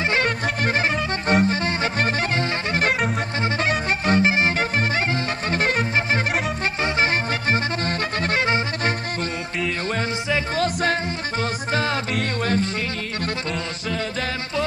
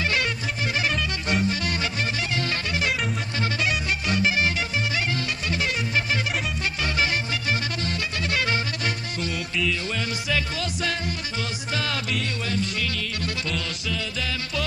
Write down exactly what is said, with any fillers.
Kupiłem se kosę, postawiłem silnik, poszedłem po